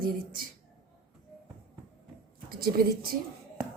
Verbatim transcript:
দিয়ে দিচ্ছি, চেপে দিচ্ছি।